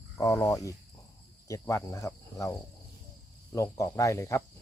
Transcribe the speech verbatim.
ก็รออีกเจ็ดวันนะครับเราลงกอกได้เลยครับ